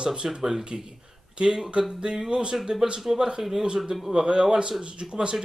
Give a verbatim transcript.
سبسټ بلل کیږي کې کله د یو سټ د بل سټ برخه یو سټ د اول سټ کومه سټ